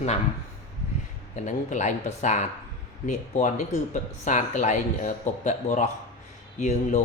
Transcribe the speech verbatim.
nằm cái nắng cái lạnh bờ sạt nịa pòn đấy cứ bờ sạt cái lạnh cục bẹ bò dương lô